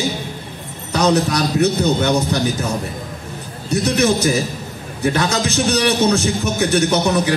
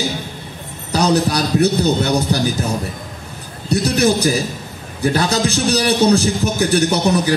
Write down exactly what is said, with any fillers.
তাহলে তার বিরুদ্ধেও ব্যবস্থা নিতে হবে। দ্বিতীয়টি হচ্ছে যে ঢাকা বিশ্ববিদ্যালয়ের কোনো শিক্ষককে যদি কখনো